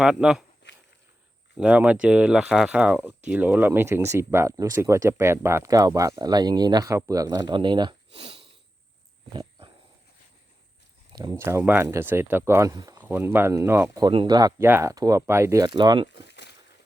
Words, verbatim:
พัดเนาะแล้วมาเจอราคาข้าวกิโลละไม่ถึงสิบบาทรู้สึกว่าจะแปดบาทเก้าบาทอะไรอย่างนี้นะข้าวเปลือกนะตอนนี้นะทำชาวบ้านเกษตรกรคนบ้านนอกคนรากหญ้าทั่วไปเดือดร้อน